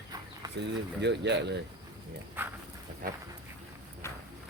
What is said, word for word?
ซื้อเยอะแยะเลยเนี่ยนะครับ